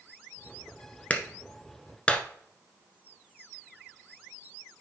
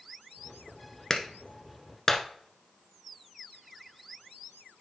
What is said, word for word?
(no speech)